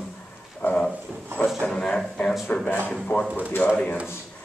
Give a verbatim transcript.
uh, question and answer back and forth with the audience.